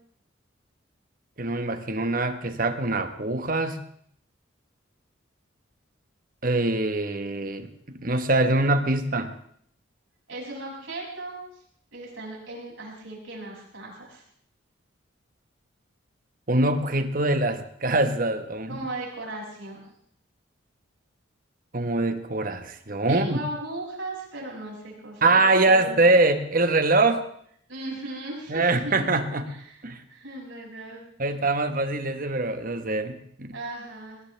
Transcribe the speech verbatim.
Que no me imagino nada que sea con agujas. Eh, no sé, de una pista. Es un objeto que está en, en- así que en las casas, Un objeto de las casas, como ¿no? decoración. Como Tengo decoración. agujas, pero no sé Ah, coser. ya sé, el reloj. Ujú. ¿Verdad? Oye, estaba más fácil ese, pero no sé. Ajá.